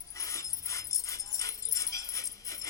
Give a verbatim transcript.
(no speech)